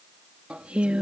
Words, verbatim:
You